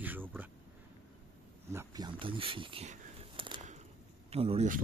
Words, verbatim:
di sopra una pianta di fichi. Non lo riesco